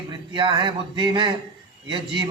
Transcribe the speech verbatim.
वृत्तियां हैं बुद्धि में, ये जीव